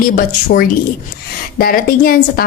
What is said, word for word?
but surely. Darating yan sa